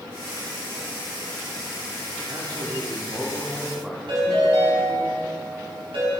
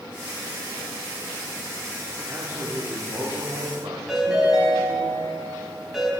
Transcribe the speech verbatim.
Absolutely.